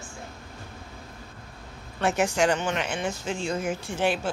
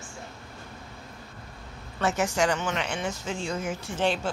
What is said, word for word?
Like I said, I'm going to end this video here today, but